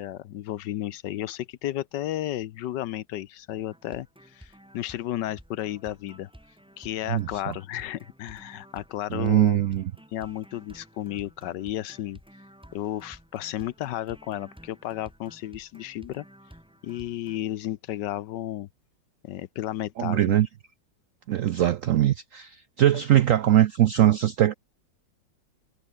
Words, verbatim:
envolvido nisso aí. Eu sei que teve até julgamento aí, saiu até nos tribunais por aí da vida, que é a Isso. Claro. A Claro hum. tinha muito disso comigo, cara, e assim, eu passei muita raiva com ela, porque eu pagava por um serviço de fibra e eles entregavam é, pela metade. Pobre, né? Exatamente. Deixa eu te explicar como é que funciona essas tecnologias.